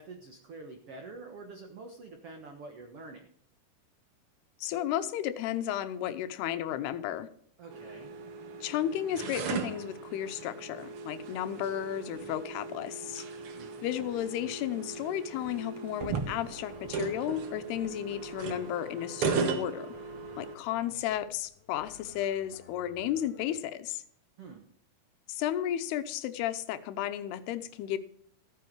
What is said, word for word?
methods is clearly better, or does it mostly depend on what you're learning? So it mostly depends on what you're trying to remember. Okay. Chunking is great for things with clear structure, like numbers or vocab lists. Visualization and storytelling help more with abstract material or things you need to remember in a certain order, like concepts, processes, or names and faces. Hmm. Some research suggests that combining methods can give